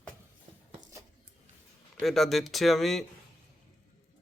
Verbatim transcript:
এটা দিচ্ছি আমি